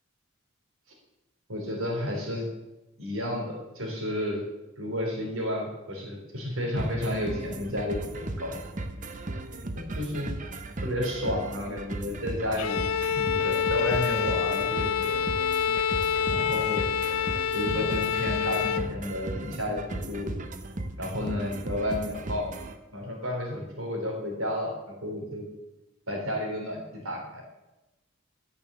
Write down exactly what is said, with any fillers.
我觉得还是一样的，就是如果是亿万富翁，是就是非常非常有钱的家里比较高，就是特别爽啊，感觉在家里在在外面玩啊或者是，然后比如说冬天大冬天的零下几度，然后呢你在外面跑，马上半个小时之后我就要回家了，然后我就把家里的暖气打开。